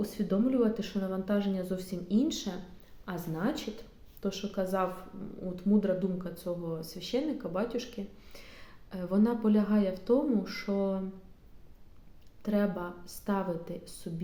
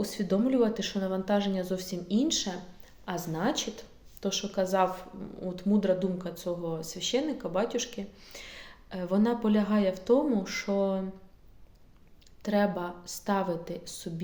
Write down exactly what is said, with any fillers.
усвідомлювати, що навантаження зовсім інше, а значить, то, що казав, от мудра думка цього священника, батюшки, вона полягає в тому, що треба ставити собі